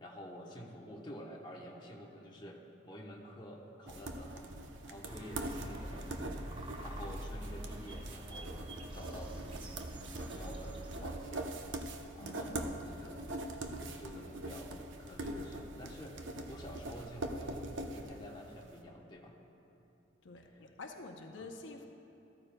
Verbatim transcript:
然后我幸福，我对我来而言，我幸福可能就是某一门课考得很好，然后作业然后顺利的毕业，然后找到自己想要的目标，可能这个是，但是我小时候的幸福跟现在完全不一样，对吧？对，而且我觉得幸福。